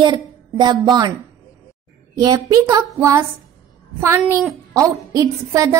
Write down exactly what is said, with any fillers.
the barn. A peacock was fanning out its feathers